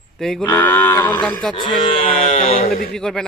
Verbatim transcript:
তো এইগুলো কেমন দাম চাচ্ছেন, কেমন হলে বিক্রি করবেন